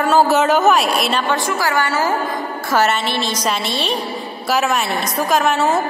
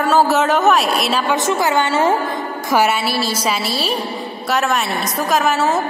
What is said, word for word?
નો ગળો હોય એના પર શું કરવાનું? ખરાની નિશાની કરવાની. શું કરવાનું?